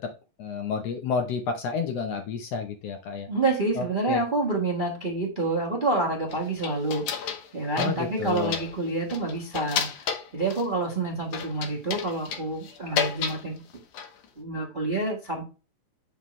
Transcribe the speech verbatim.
Tet eee, mau di mau dipaksain juga nggak bisa gitu ya, Kak, ya. Enggak sih, sebenarnya Oke. aku berminat kayak gitu. Aku tuh olahraga pagi selalu, ya kan. Oh, Tapi gitu. kalau lagi kuliah tuh nggak bisa. Jadi aku kalau Senin sampai Jumat itu kalau aku, eee, Jumatnya nggak kuliah sam